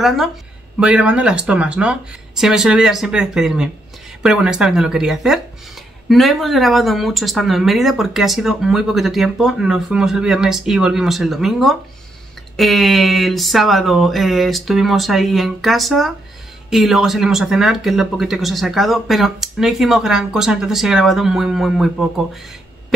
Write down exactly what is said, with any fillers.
hablando, voy grabando las tomas, ¿no? Se me suele olvidar siempre despedirme. Pero bueno, esta vez no lo quería hacer. No hemos grabado mucho estando en Mérida porque ha sido muy poquito tiempo. Nos fuimos el viernes y volvimos el domingo. Eh, el sábado eh, estuvimos ahí en casa y luego salimos a cenar, que es lo poquito que os he sacado. Pero no hicimos gran cosa, entonces he grabado muy, muy, muy poco.